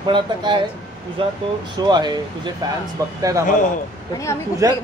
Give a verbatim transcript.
पण आता काय तुझा तो शो आहे, तुझे फॅन्स बघतायत आम्हाला, आणि आम्ही